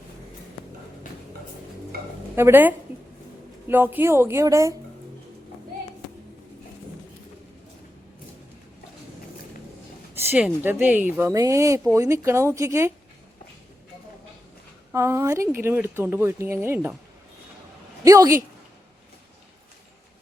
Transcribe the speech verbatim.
എവിടെ ലോക്കി യോഗി എവിടെ? എന്റെ ദൈവമേ, പോയി നിക്കണ നോക്കിക്കേ. ആരെങ്കിലും എടുത്തോണ്ട് പോയിട്ടുണ്ടെങ്കിൽ എങ്ങനെ ഉണ്ടാവും? യോഗി